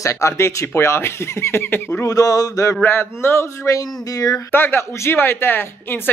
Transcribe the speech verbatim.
rdeči pojavi. Rudolph the red-nosed reindeer. Tak da uživajte in se